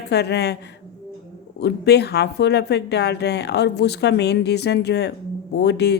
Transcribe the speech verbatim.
कर रहे हैं, उन पे हार्मफुल इफेक्ट डाल रहे हैं, और वो उसका मेन रीज़न जो है वो